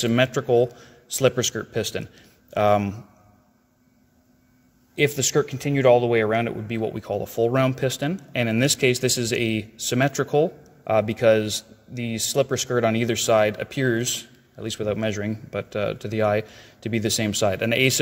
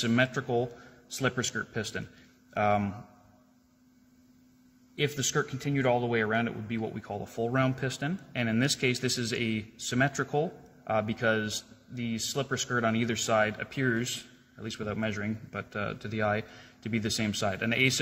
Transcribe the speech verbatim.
symmetrical slipper skirt piston. Um, if the skirt continued all the way around, it would be what we call a full round piston. And in this case, this is a symmetrical uh, because the slipper skirt on either side appears, at least without measuring, but uh, to the eye, to be the same side. An